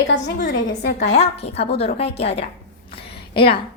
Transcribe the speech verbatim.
여기까지 친구들이 됐을까요? 오케이, 가보도록 할게요, 얘들아. 얘들아,